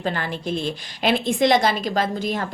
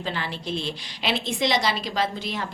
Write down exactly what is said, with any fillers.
बनाने के लिए। एंड इसे लगाने के बाद मुझे यहाँ